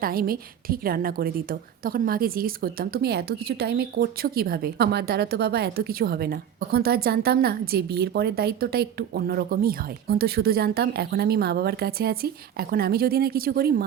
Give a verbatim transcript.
টাইমে ঠিক রান্না করে দিত। তখন মাকে জিজ্ঞেস করতাম, তুমি এত কিছু টাইমে করছো কিভাবে? আমার দ্বারা তো বাবা এত কিছু হবে না। তখন তো আর জানতাম না যে বিয়ের পরের দায়িত্বটা একটু অন্যরকমই হয়। তখন তো শুধু জানতাম এখন আমি মা বাবার কাছে আছি, এখন আমি যদি না কিছু করি